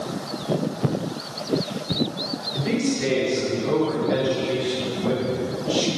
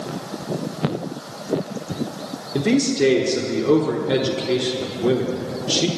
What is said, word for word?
In these days of the over-education of women, she